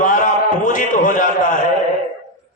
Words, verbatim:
द्वारा पूजित हो जाता है।